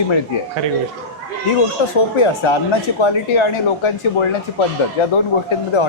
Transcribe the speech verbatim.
मिळते. खरी गोष्ट. ही गोष्ट सोपी असते. अन्नाची क्वालिटी आणि लोकांची बोलण्याची पद्धत या दोन गोष्टींमध्ये